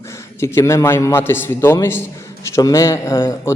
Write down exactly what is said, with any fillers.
Тільки ми маємо мати свідомість, що ми